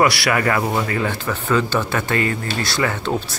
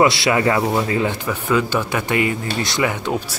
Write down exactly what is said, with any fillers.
magasságából, illetve fönt a tetején is lehet opció.